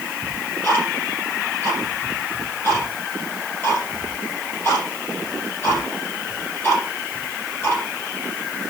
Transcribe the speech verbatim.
(no speech)